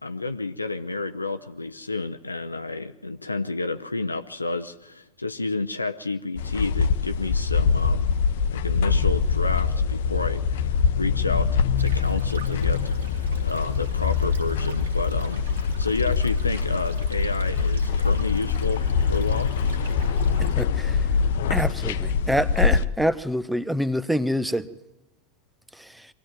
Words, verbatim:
I'm going to be getting married relatively soon, and I intend to get a prenup, so I was just using ChatGPT to give me some uh, like initial drafts before I reach out to council to get uh, the proper version. But um, so you actually think uh, A I is currently useful for law? Absolutely, a- a- absolutely. I mean, the thing is that